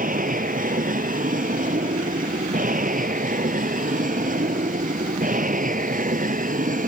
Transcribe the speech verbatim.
(no speech)